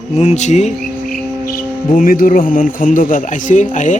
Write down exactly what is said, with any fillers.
মুন্সি বুমিদুর রহমান খন্দকার আইসে আয়ে